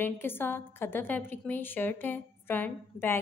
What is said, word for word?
print के साथ खद्दा fabric में शर्ट है, फ्रंट बैक